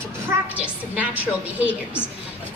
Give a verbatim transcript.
to practice natural behaviors.